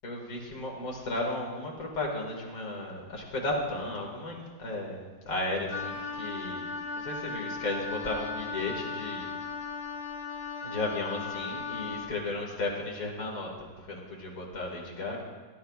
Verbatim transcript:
Eu vi que mo- mostraram alguma propaganda de uma. Acho que foi da TAM, alguma in- é, aérea assim, que. Não sei se você viu isso, que aí eles botaram um bilhete de, de avião assim e escreveram Stephanie Germanotta, porque não podia botar Lady Gaga.